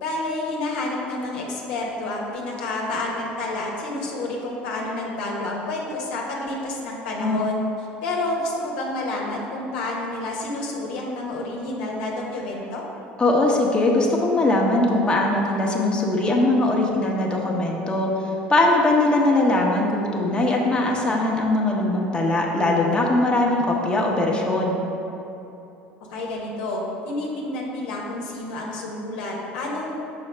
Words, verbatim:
Bale, hinahanap ng mga eksperto ang pinakamaagang tala at sinusuri kung paano nagbago ang kwento sa paglipas ng panahon. Pero gusto mo bang malaman kung paano nila sinusuri ang mga orihinal na dokumento? Oo, sige. Gusto kong malaman kung paano nila sinusuri ang mga orihinal na dokumento. Paano ba nila nalalaman kung tunay at maaasahan ang mga lumang tala, lalo na kung maraming kopya o bersyon? O kaya ganito, tinitignan nila kung sino ang sumulat, anong